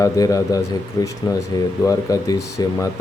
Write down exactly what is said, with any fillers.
રાધે રાધા છે, કૃષ્ણ છે, દ્વારકાધીશ છે, માતા